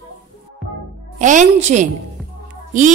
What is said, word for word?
engine.